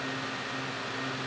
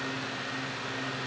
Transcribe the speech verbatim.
(no speech)